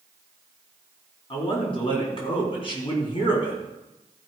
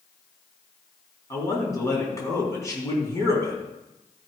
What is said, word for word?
I wanted to let it go, but she wouldn't hear of it.